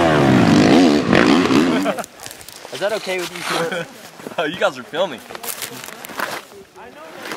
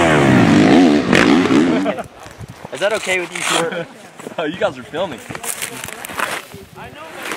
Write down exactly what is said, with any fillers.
Is that okay with you, Short? Oh, you guys are filming.